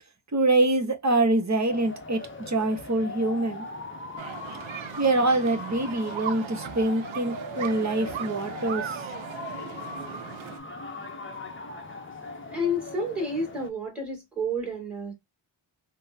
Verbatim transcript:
to raise a resilient yet joyful human. We are all that baby learning to swim in life waters. And some days the water is cold and uh,